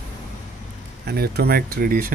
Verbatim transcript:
and electromagnetic radiation